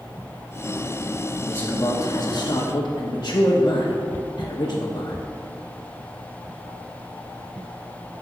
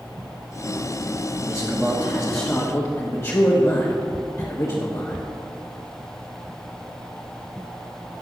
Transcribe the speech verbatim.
Mister Bolt has a startled and matured mind, an original mind.